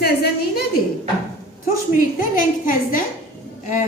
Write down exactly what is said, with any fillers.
Səzən nədir? Toş mühitdə rəng təzdən